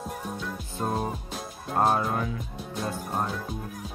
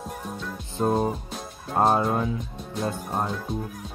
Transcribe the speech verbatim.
So R one plus R two